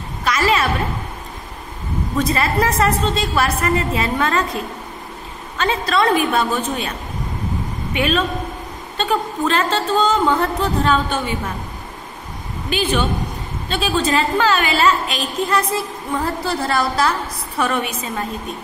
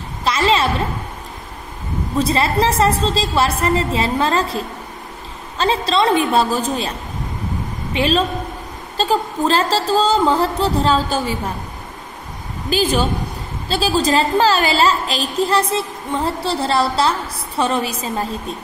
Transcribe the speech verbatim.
કાલે આપણે ગુજરાતના સાંસ્કૃતિક વારસાને ધ્યાનમાં રાખી અને ત્રણ વિભાગો જોયા. પહેલો તો કે પુરાતત્વ મહત્વ ધરાવતો વિભાગ, બીજો તો કે ગુજરાતમાં આવેલા ઐતિહાસિક મહત્વ ધરાવતા સ્થળો વિશે માહિતી,